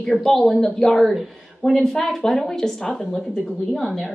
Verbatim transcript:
your ball in the yard. When in fact, why don't we just stop and look at the glee on there?